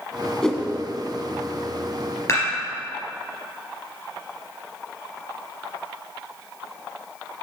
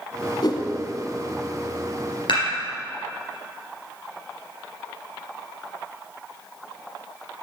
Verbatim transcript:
(no speech)